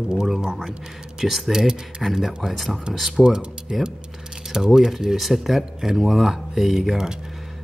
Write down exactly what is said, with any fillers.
water line just there, and in that way it's not going to spoil. Yep. So all you have to do is set that, and voila, there you go.